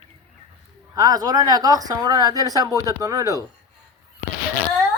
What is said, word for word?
Ah, so na na, Cox. Ang oras natin, isang budat na nulo.